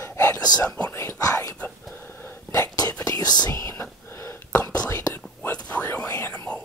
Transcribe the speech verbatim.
had assembled a live nativity scene completed with real animals.